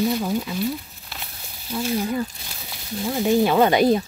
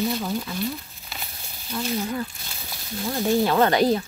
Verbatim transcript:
nó vẫn ẩm. Đó nha thấy không? Nó là đi nhậu là đẩy gì không?